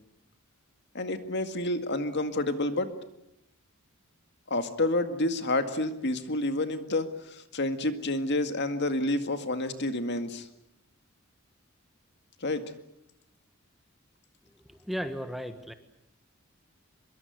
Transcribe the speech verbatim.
And it may feel uncomfortable, but afterward, this heart feels peaceful even if the friendship changes and the relief of honesty remains. Right? Yeah, you're right. Like